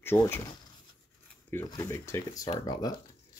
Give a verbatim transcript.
Georgia. These are pretty big tickets. Sorry about that.